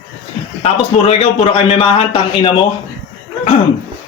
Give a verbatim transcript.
Tapos puro ikaw, puro kayo memahan, tang ina mo.